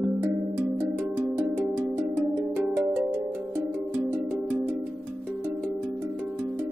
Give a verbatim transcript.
(no speech)